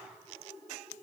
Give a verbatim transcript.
(no speech)